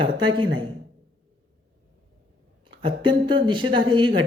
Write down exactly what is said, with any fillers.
ठरता की नाही. अत्यंत निषेधार्ह ही घटना